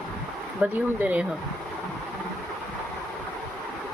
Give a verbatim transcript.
ਵਧੀਆ ਹੁੰਦੇ ਨੇ ਇਹ।